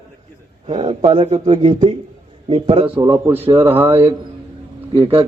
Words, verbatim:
हा पालकत्व घेते. मी परत सोलापूर शहर हा एक एका